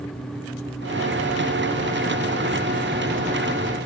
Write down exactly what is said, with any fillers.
(no speech)